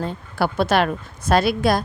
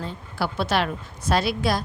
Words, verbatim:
కప్పుతాడు. సరిగ్గా